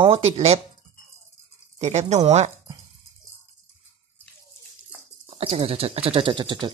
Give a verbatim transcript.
โอ้ติดเล็บติดเล็บหนูอะอาจจะจะจะจะจะจะจะ